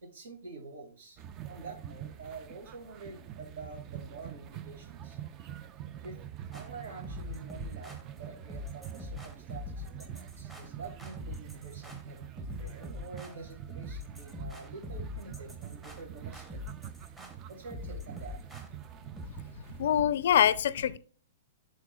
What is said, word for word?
It simply evolves. On that note, I also worried about the moral implications. If people are actually more relaxed about the circumstances of the next, is that going to be perceived as unfair, or does it risk being a little punitive and deterministic? What's your take on that? Well, yeah, it's a tricky.